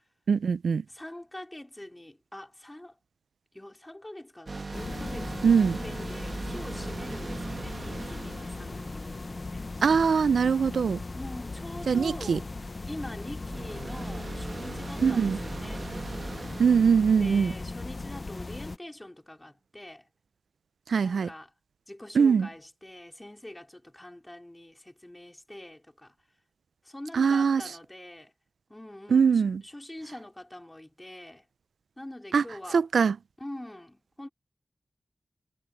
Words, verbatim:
うんうんうん。さんかげつに、あ、さん、よ、さんかげつかな ?よん ヶ月に一うん。遍で火を閉めるんですよね。いちにちさんかげつですね。ああ、なるほど。もうちょうじゃあにき。ど今にきの初日だったんですうん。よね。うんうんうんうん。で、初日だとオリエンテーションとかがあって、はいはい。なんか自己紹うん。介して先生がちょっと簡単に説明してとか、そんなのがあっああ、たそので、うんううん、しん。初心者の方もいて、なのであ、今日は、そっか。うん、